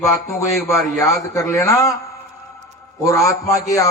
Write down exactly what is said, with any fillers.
बातों को एक बार याद कर लेना और आत्मा की